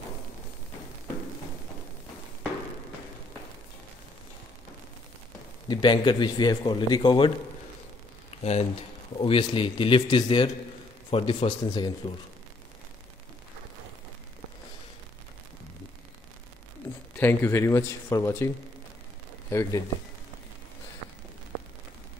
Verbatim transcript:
the banquet which we have already covered, and obviously the lift is there for the first and second floor. Thank you very much for watching. Have a great day.